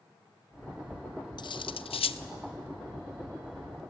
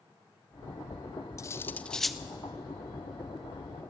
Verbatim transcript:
(no speech)